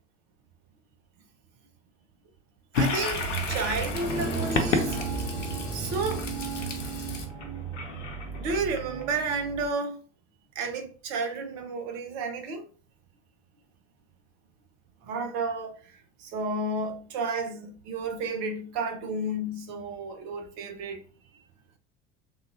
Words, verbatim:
I think childhood memories. So, do you remember and uh, any childhood memories, anything? And uh, so, choice your favorite cartoon. So, your favorite